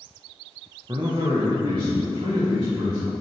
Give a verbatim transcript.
For no very good reason, the three of these principal